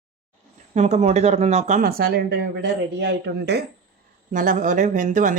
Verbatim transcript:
നമുക്ക് മൂടി തുറന്ന് നോക്കാം. മസാല ഉണ്ട് ഇവിടെ റെഡി ആയിട്ടുണ്ട്. നല്ലപോലെ വെന്ത് വന്നിട്ടുണ്ട്.